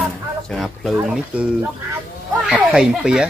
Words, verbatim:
chẳng là phơi ní cứ học thầy pía